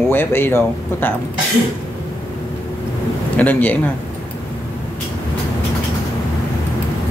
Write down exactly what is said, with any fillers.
u ép i đồ phức tạp. Đơn giản thôi.